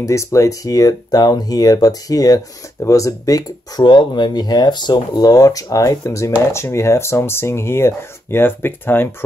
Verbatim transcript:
displayed here, down here, but here there was a big problem when we have some large items. Imagine we have something here, you have big time